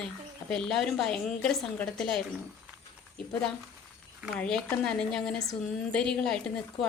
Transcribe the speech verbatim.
അപ്പോൾ എല്ലാവരും ഭയങ്കര സങ്കടത്തിലായിരുന്നു. ഇപ്പോൾ ദാ മഴയൊക്കെ നനഞ്ഞങ്ങനെ സുന്ദരികളായിട്ട് നിൽക്കുക.